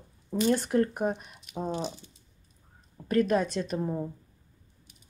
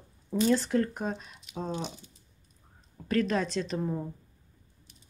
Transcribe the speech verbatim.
несколько э, придать этому